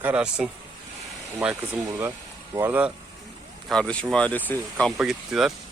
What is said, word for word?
kararsın. Umay kızım burada. Bu arada kardeşim ve ailesi kampa gittiler.